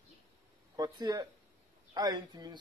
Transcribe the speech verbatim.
Kotie a intimi